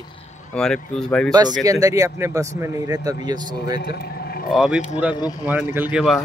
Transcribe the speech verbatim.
हमारे पीयूष भाई भी सो गए थे। बस के अंदर ही अपने बस में नहीं रहे तभी ये सो गए थे। और अभी पूरा ग्रुप हमारा निकल के बाहर